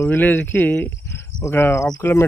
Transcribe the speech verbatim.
విలేజ్కి ఒక half kilometre